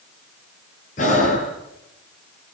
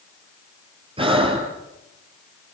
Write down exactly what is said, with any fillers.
(no speech)